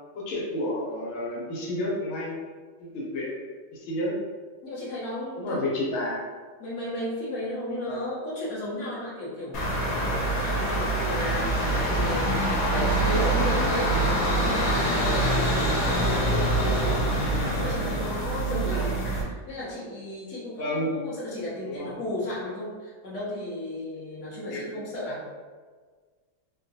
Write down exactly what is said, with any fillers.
Câu chuyện của, ờ, Insidious tiếng Anh, phim từ Việt, Insidious, Nhưng mà chị thấy nó cũng là về trừ tà. mấy mấy mấy phim đấy hầu như là Vâng. cốt truyện nó giống nhau em ạ, kiểu kiểu giống nhau. Nên là chị chị cũng không Vâng, cũng không sợ, chỉ là tình đúng tiết nó rồi. hù dọa mình thôi. Còn đâu thì nói chung là chị không sợ lắm.